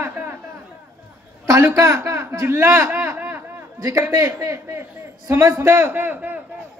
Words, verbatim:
तालुका जिल्हा जे करते समस्त